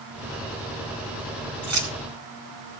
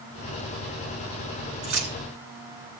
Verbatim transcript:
(no speech)